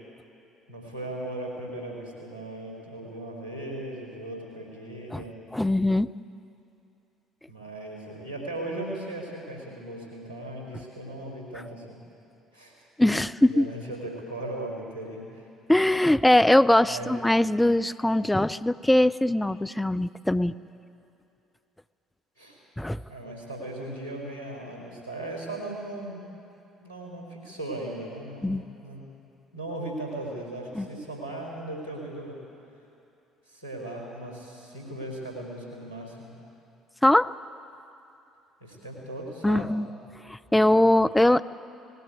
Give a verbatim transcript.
Não foi a primeira vez que você alguma vez, outra foi Uhum. Mas, e até hoje eu não sei a sequência de música, tá? Isso que eu não ouvi assim. Eu já decoro, É, eu gosto mais dos com o Josh do que esses novos, realmente, também. Mas talvez um dia eu venha a gostar. É só não, não fixou aí. Não, não ouvi tantas vezes. Acho que somar deve ter ouvido, sei lá, umas cinco vezes cada música no máximo. Só? Esse tempo todo, só. Ah. Eu, eu,